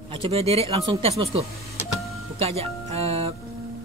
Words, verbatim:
Nah, coba Derek langsung tes bosku. Buka aja uh,